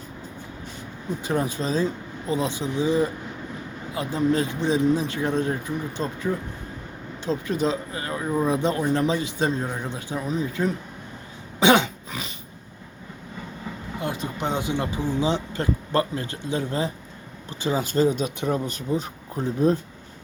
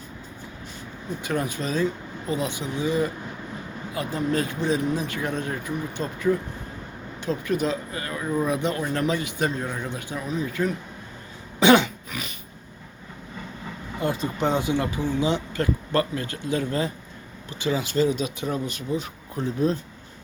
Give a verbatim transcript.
bu transferin olasılığı adam mecbur elinden çıkaracak. Çünkü topçu topçu da orada oynamak istemiyor arkadaşlar. Onun için artık parasına puluna pek bakmayacaklar ve bu transferi de Trabzonspor kulübü